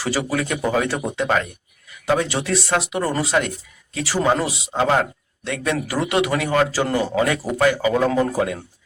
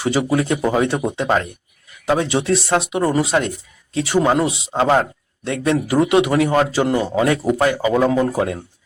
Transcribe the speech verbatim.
সুযোগগুলিকে প্রভাবিত করতে পারে। তবে জ্যোতিষশাস্ত্র অনুসারে কিছু মানুষ আবার দেখবেন দ্রুত ধনী হওয়ার জন্য অনেক উপায় অবলম্বন করেন।